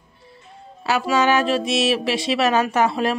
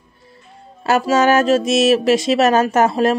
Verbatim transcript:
আপনারা যদি বেশি বানান তাহলে